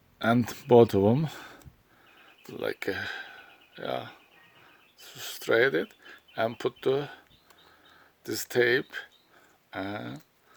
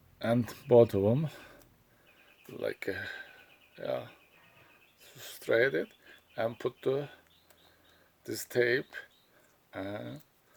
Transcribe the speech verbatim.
and both of them like uh, yeah, straight it and put the this tape and